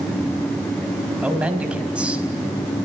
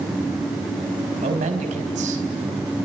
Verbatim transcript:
Oh, mendicants.